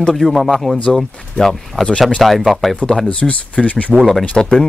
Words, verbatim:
Interview mal machen und so. Ja, also ich habe mich da einfach bei Futterhandel Süß, fühle ich mich wohler, wenn ich dort bin.